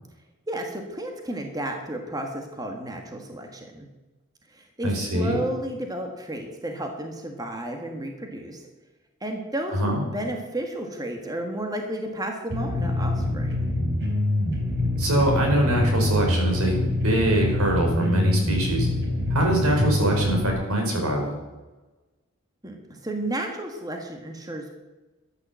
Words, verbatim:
Yeah, so plants can adapt through a process called natural selection. They I see. slowly develop traits that help them survive and reproduce, and those Uh-huh. with beneficial traits are more likely to pass them on to offspring. So I know natural selection is a big hurdle for many species. How does natural selection affect plant survival? Hmm, So, natural selection ensures